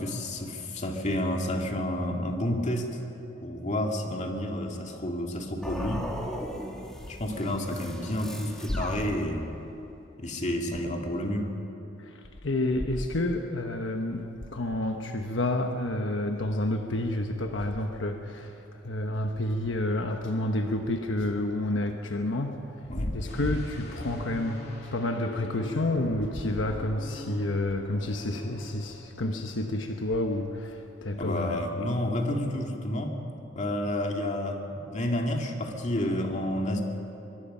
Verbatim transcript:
Ça fait un, ça fait un, un bon test pour voir si dans l'avenir ça se, ça se reproduit. Je pense que là on s'est quand même bien plus préparé et, et ça ira pour le mieux. Et est-ce que euh, quand tu vas euh, dans un autre pays, je ne sais pas, par exemple euh, un pays euh, un peu moins développé que où on est actuellement, est-ce que tu prends quand même pas mal de précautions ou tu y vas comme si euh, comme si c'est si, comme si c'était chez toi ou t'avais pas... euh, Non, en vrai pas du tout justement. Euh, y a... L'année dernière, je suis parti euh, en Asie.